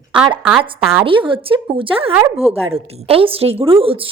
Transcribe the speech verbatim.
আর আজ তারই হচ্ছে পূজা আর ভোগ আরতি। এই শ্রীগুরুর উৎসব